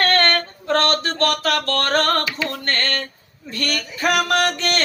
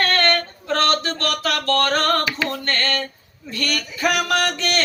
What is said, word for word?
রোদ বতা বড় খুনে ভিক্ষা মাগে।